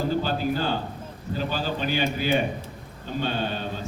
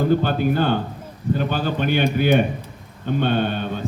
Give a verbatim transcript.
வந்து பார்த்தீங்கன்னா சிறப்பாக பணியாற்றிய நம்ம